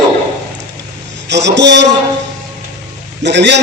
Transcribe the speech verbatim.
Hal kapur na kaniyang